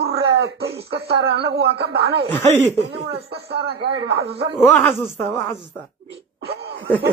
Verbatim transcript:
raagtay iska saaraan anagu waan ka baxnay inuu iska saaraan gaari ma xasuusan waa xasuustaa waa xasuustaa